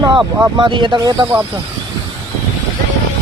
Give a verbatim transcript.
अब अब माथि यताको यताको अप्सन